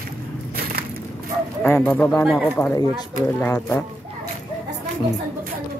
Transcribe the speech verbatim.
Ayan, bababa na ako para i-explore lahat ha. Hmm.